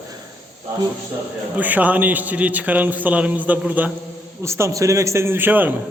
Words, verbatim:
Bu, bu şahane işçiliği çıkaran ustalarımız da burada. Ustam, söylemek istediğiniz bir şey var mı?